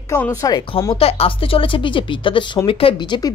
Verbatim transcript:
অনুসারে ক্ষমতায় আসতে চলেছে বিজেপি। তাদের সমীক্ষায় বিজেপি